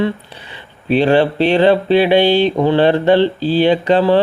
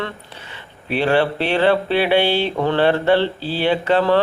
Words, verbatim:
பிறப்பிறப்பிடை உணர்தல் இயக்கமா